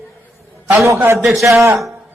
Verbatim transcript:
तालुका अध्यक्ष